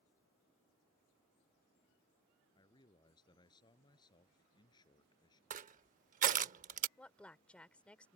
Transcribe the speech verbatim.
I realized that I saw myself in short as she. What blackjack's next